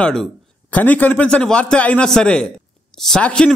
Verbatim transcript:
కని కనిపించని వార్త అయినా సరే సాక్షిని